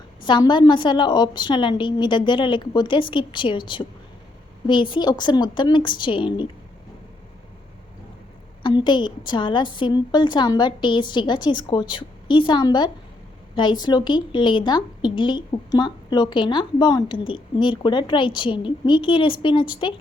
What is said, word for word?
Sambar masala optional అండి, మీ దగ్గర లేకపోతే స్కిప్ చేయొచ్చు. వేసి ఒకసారి మొత్తం మిక్స్ చేయండి. అంతే, చాలా సింపుల్ సాంబార్ టేస్టీగా చేసుకోవచ్చు. ఈ సాంబార్ రైస్లోకి లేదా ఇడ్లీ ఉప్మాలోకైనా బాగుంటుంది. మీరు కూడా ట్రై చేయండి. మీకు ఈ రెసిపీ నచ్చితే